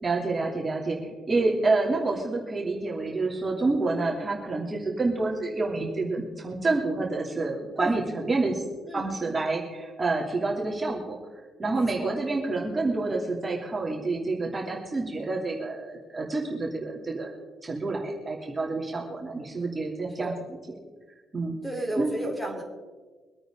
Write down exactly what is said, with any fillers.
了解了解了解，也呃，那我是不是可以理解为，就是说中国呢，它可能就是更多是用于这个从政府或者是管理层面的方式来呃提高这个效果，然后美国这边可能更多的是在靠于这这个大家自觉的这个呃自主的这个这个程度来来提高这个效果呢？你是不是觉得这样这样子理解？嗯，对对对，我觉得有这样的。